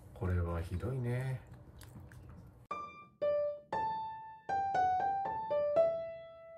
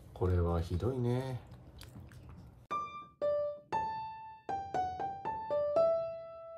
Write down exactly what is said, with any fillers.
これはひどいね。